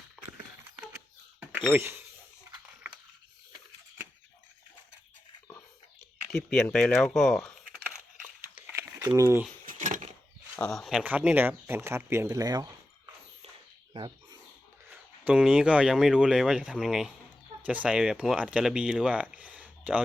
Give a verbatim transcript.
อุ้ยที่เปลี่ยนไปแล้วก็จะมีแผ่นคัดนี่แหละครับแผ่นคัดเปลี่ยนไปแล้วนะครับตรงนี้ก็ยังไม่รู้เลยว่าจะทำยังไงจะใส่แบบหัวอัดจระบีหรือว่าจะเอา